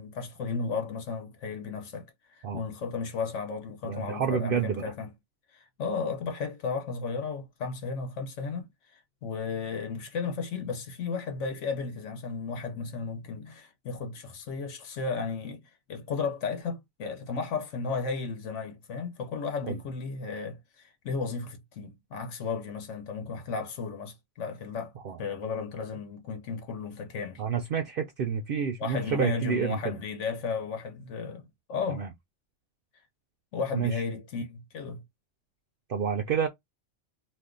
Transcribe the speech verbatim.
ما ينفعش تدخل يمين الأرض مثلا وتهيل بنفسك. اه والخريطة مش واسعة برضه، الخريطة يعني معروفة حرب بجد الأماكن بقى. بتاعتها. اه تبقى حتة واحدة صغيرة، وخمسة هنا وخمسة هنا. والمشكلة ما فيهاش هيل، بس في واحد بقى فيه ابيلتيز، يعني مثلا واحد مثلا ممكن ياخد شخصية الشخصية يعني القدرة بتاعتها يعني تتمحور في إن هو يهيل زمايله، فاهم؟ فكل واحد حلو. بيكون ليه آه، ليه وظيفة في التيم. عكس بابجي مثلا، أنت ممكن واحد تلعب سولو مثلا، لكن لا اه في فالورانت لازم يكون التيم كله متكامل. انا سمعت حته ان في نوع واحد شبه الكي دي مهاجم ام وواحد كده. بيدافع وواحد اه آه، تمام. وواحد ماشي. بيهيل التيم كده. طب وعلى كده